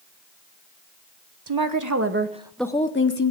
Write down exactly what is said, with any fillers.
To Margaret, however, the whole thing seemed